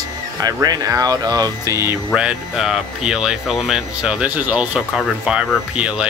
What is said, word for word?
I ran out of the red uh, P L A filament, so this is also carbon fiber P L A